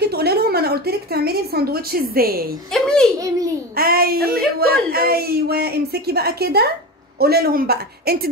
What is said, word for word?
تقولي لهم انا قلت لك تعملي الساندوتش ازاي. املي املي ايوه املي كله. ايوه امسكي بقى كده قولي لهم بقى انت